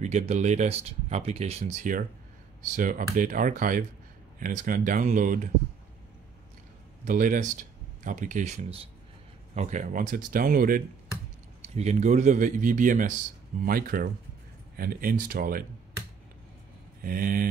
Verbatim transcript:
we get the latest applications here. So update archive, and it's going to download the latest applications. Okay, once it's downloaded, you can go to the V B M S Micro and install it. And